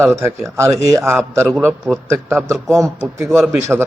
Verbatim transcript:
থাকে, আর এই আবদারগুলো প্রত্যেকটা আবদার কমপক্ষে করে বিশ হাজার